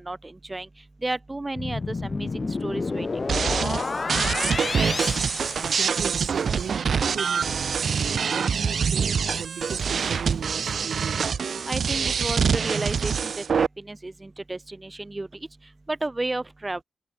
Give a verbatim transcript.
not enjoying. There are too many others amazing stories waiting to be told. Exactly, exactly. Two minutes. What do you think the biggest takeaway was you had? I think it was the realization that happiness isn't a destination you reach, but a way of travel.